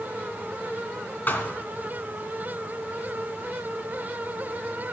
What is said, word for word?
(no speech)